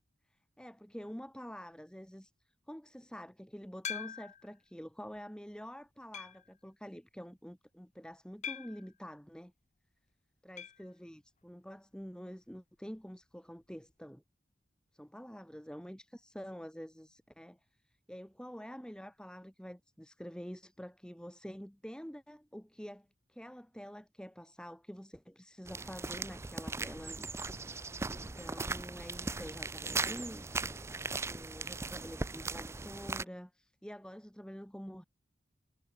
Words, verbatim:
É, porque uma palavra, às vezes, como que você sabe que aquele botão serve para aquilo? Qual é a melhor palavra para colocar ali? Porque é um, um, um pedaço muito limitado, né? Para escrever. Tipo, não pode, não, não tem como se colocar um textão. São palavras, é uma indicação, às vezes é. E aí, qual é a melhor palavra que vai descrever isso para que você entenda o que aquela tela quer passar, o que você precisa fazer naquela tela ali? Então, é isso, eu já trabalhei isso, eu já trabalhei como tradutora, e agora eu estou trabalhando como